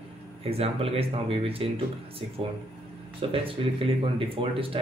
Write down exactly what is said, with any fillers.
Example guys, now we will change to classic font. So first we will click on default style.